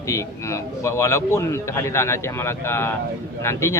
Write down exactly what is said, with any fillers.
Walaupun kehadiran Aceh Malaka nantinya